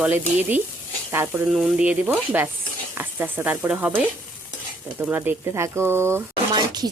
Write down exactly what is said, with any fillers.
জলে দিয়ে দিই, তারপরে নুন দিয়ে দিব, ব্যাস আস্তে আস্তে তারপরে হবে। তো তোমরা দেখতে থাকো। আমার